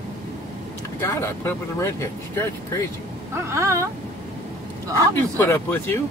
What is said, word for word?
God, I put up with a redhead. She drives you crazy. Uh-uh. I do put up with you.